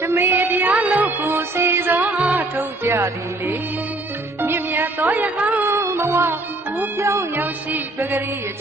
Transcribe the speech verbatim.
ဓမေတရားလုံးကိုစီစားအားထုတ်ကြသည်လေမြင့်မြတ်သောယဟန်ဘဝဦးပြောင်းရောက်ရှိပဂရိ